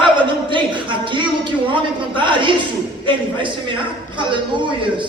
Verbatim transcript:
Não tem aquilo que o homem plantar, isso ele vai semear. Aleluia.